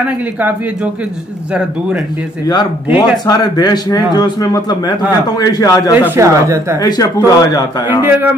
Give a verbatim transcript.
के लिए काफी है, जो कि जरा दूर है इंडिया से। यार बहुत सारे देश हैं हाँ। जो इसमें मतलब मैं तो हाँ। कहता हूँ एशिया आ जाता है, एशिया आ जाता है, एशिया पूरा आ जाता है। इंडिया का